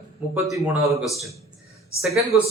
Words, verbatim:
முப்பத்தி மூணாவது question. Second question